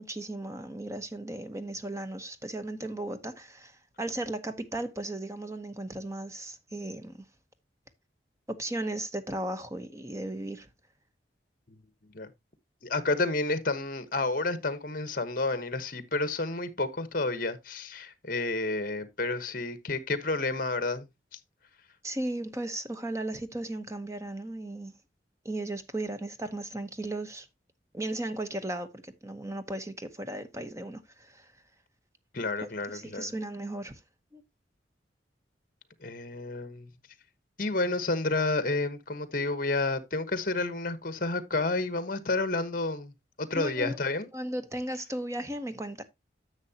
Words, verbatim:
muchísima migración de venezolanos, especialmente en Bogotá. Al ser la capital, pues es, digamos, donde encuentras más eh, opciones de trabajo y, y de vivir. Ya. Acá también están, ahora están comenzando a venir así, pero son muy pocos todavía. Eh, pero sí, qué, qué problema, ¿verdad? Sí, pues ojalá la situación cambiara, ¿no? Y, y ellos pudieran estar más tranquilos, bien sea en cualquier lado, porque no, uno no puede decir que fuera del país de uno, Claro, pero que claro, sí que claro. suenan mejor. Em, y bueno, Sandra, em, como te digo, voy a, tengo que hacer algunas cosas acá y vamos a estar hablando otro día, Bueno, ¿está bien? cuando tengas tu viaje me cuenta.